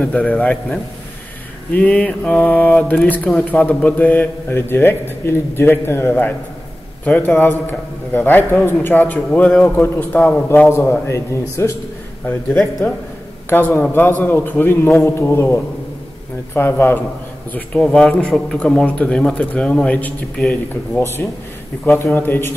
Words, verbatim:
да рерайтнем и а, дали искаме това да бъде редирект или директен рерайт. Трета разлика. Рерайта означава, че ю ар ел, който остава в браузъра, е един и същ, а редиректа казва на браузъра отвори новото ю ар ел. Това е важно. Защо е важно? Защото тук можете да имате примерно ейч ти ти пи или какво си и когато имате ейч ти ти пи